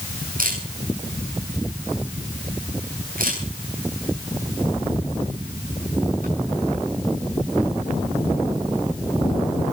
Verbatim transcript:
(no speech)